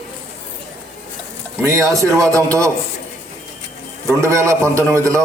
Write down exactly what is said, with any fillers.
మీ ఆశీర్వాదంతో రెండు వేల పంతొమ్మిదిలో